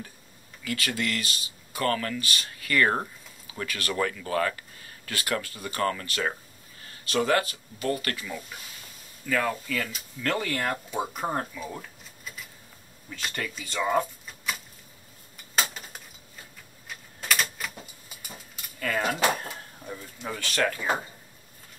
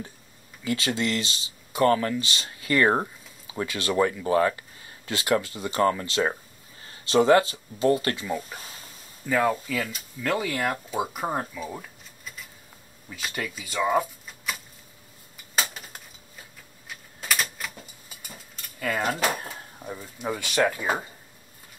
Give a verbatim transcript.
each of these commons here, which is a white and black, just comes to the commons there. So that's voltage mode. Now in milliamp or current mode, we just take these off, and I have another set here.